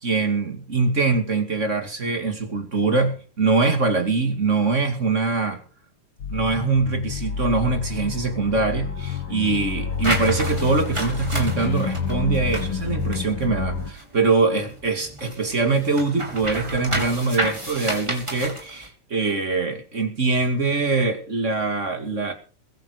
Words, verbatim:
quien intenta integrarse en su cultura. No es baladí, no es una, no es un requisito, no es una exigencia secundaria, y, y me parece que todo lo que tú me estás comentando responde a eso. Esa es la impresión que me da, pero es, es especialmente útil poder estar enterándome de esto de alguien que eh, entiende la, la